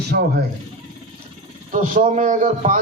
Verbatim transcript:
सौ है तो सौ में अगर पाँच